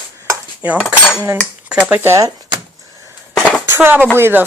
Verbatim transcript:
you know, cutting and crap like that. Probably the